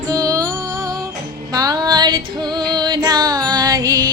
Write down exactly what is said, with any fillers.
গো প্রার্থনায়